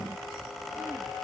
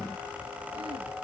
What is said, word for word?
(no speech)